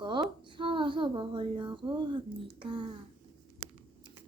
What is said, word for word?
거 사와서 먹으려고 합니다.